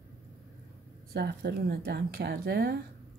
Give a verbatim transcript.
زعفرون دم کرده